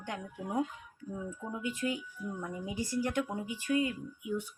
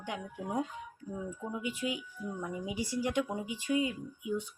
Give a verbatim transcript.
আমি কোনো কোনো কিছুই মানে মেডিসিন জাতীয় কোনো কিছুই ইউজ